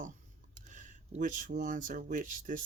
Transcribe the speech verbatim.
which ones are which this